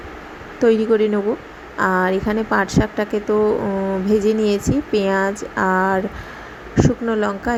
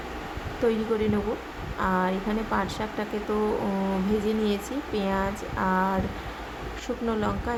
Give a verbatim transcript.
তৈরি করে নেব। আর এখানে পাট শাকটাকে তো ভেজে নিয়েছি পেঁয়াজ আর শুকনো লঙ্কা